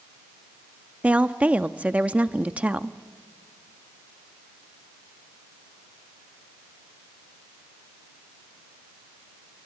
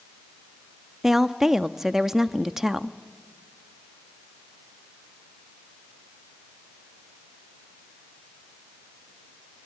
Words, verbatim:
They all failed, so there was nothing to tell.